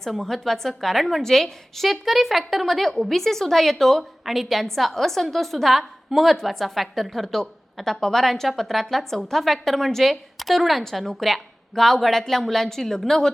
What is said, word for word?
महत्त्वाचं कारण म्हणजे शेतकरी फॅक्टरमध्ये ओबीसी सुद्धा येतो आणि त्यांचा असंतोष सुद्धा महत्त्वाचा फॅक्टर ठरतो। आता पवारांच्या पत्रातला चौथा फॅक्टर म्हणजे तरुणांच्या नोकऱ्या। गावगाड्यातल्या मुलांची लग्न होत